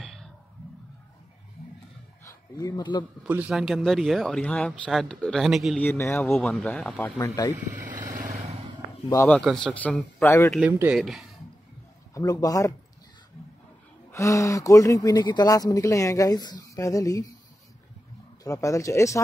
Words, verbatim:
ये मतलब police line के अंदर ही है और यहाँ शायद रहने के लिए नया वो बन रहा है अपार्टमेंट टाइप। बाबा कंस्ट्रक्शन प्राइवेट लिमिटेड। हम लोग बाहर कोल्ड ड्रिंक पीने की तलाश में निकले हैं गाइस, पैदल ही, थोड़ा पैदल चल।